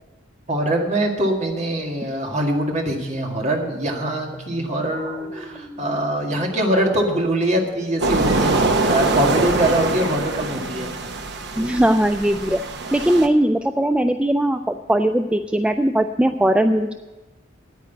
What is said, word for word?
Horror में तो मैंने हॉलीवुड में देखी है हॉरर। यहाँ की हॉरर, यहाँ की हॉरर तो भूल भुलैया थ्री जैसी होती है। कॉमेडी ज्यादा होती है, हॉरर कम होती है। हाँ हाँ, ये भी है। लेकिन नहीं, मतलब पता है, मैंने भी ना हॉलीवुड देखी है, मैं भी बहुत, मैं हॉरर मूवी